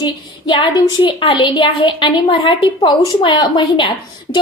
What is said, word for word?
या दिवशी आलेली आहे आणि मराठी पौष महिन्यात